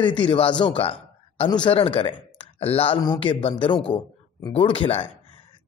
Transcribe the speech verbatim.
रीति रिवाजों का अनुसरण करें। लाल मुंह के बंदरों को गुड़ खिलाएं।